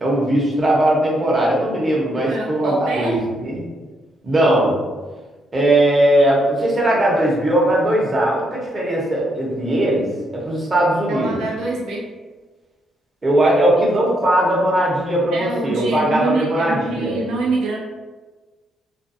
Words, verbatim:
É um visto de trabalho temporário. Eu não me lembro mais se foi o H dois B. Não. É, não sei se era H dois B ou H dois A. A única diferença entre eles é para os Estados Unidos. É o H dois B. Eu, é o que não paga moradia para é você. Eu pagava minha moradia. E não imigrante.